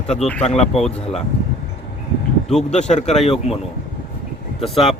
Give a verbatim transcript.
आता जो चांगला पाऊस झाला, दुग्ध शर्करा योग म्हणू, तसं